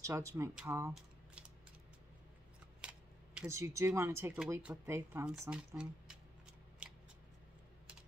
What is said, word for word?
Judgment call. Because you do want to take a leap of faith on something.